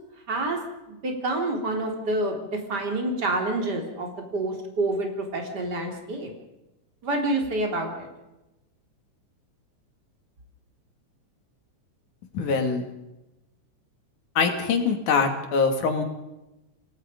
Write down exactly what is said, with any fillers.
has become one of the defining challenges of the post COVID professional landscape. What do you say about it? Well, I think that uh, from